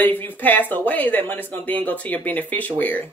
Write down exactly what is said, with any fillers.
If you've passed away, that money's going to then go to your beneficiary.